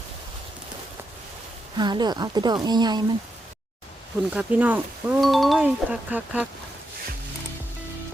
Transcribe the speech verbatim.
หาเลือกเอาแต่ดอกใหญ่ๆมันคุณครับพี่น้องโอ้ยคักคักคัก